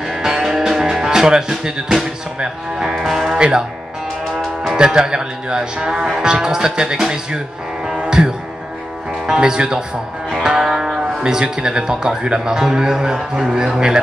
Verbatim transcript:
sur la jetée de Trouville-sur-Mer. Et là, derrière les nuages, j'ai constaté avec mes yeux purs, mes yeux d'enfant, mes yeux qui n'avaient pas encore vu la mort. Paul le erreur, Paul le erreur.